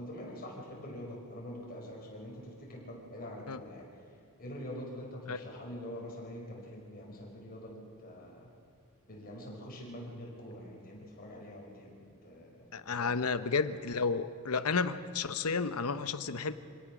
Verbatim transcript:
طبيعي صح بتحب الرياضه، انا برضه كنت عايز اسالك سؤال، انت تفتكر طب بعيد عن اه الخناقات ايه الرياضات اللي انت أيوة. ترشحها لي اللي هو مثلا إيه انت بتحب، يعني مثلا في رياضه بت... بت... يعني مثلا بتخش دماغك غير الكوره، يعني بتحب تتفرج عليها او بتحب ت... انا بجد لو لو انا شخصيا على المنحى الشخصي بحب